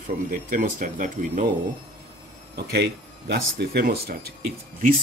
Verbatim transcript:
from the thermostat that we know, okay, that's the thermostat. It's this